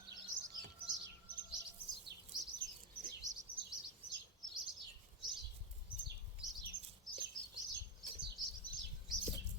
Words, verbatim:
(no speech)